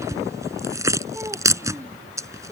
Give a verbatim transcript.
(no speech)